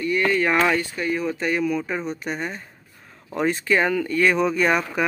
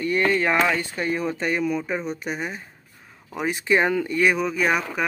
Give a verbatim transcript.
ये यहाँ इसका ये होता है, ये मोटर होता है और इसके अन ये हो गया आपका